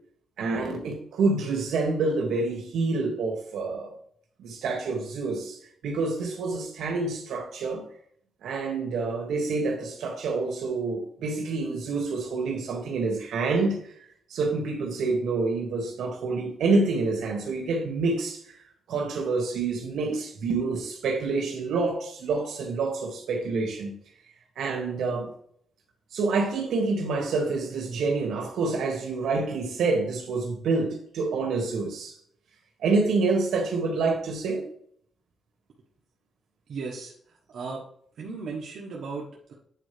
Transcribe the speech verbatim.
and it could resemble the very heel of uh, the statue of Zeus, because this was a standing structure. And uh, they say that the structure also, basically, Zeus was holding something in his hand. Certain people say no, he was not holding anything in his hand. So you get mixed controversies, mixed views, speculation, lots, lots and lots of speculation. And uh, so I keep thinking to myself, is this genuine? Of course, as you rightly said, this was built to honor Zeus. Anything else that you would like to say? Yes. Uh, when you mentioned about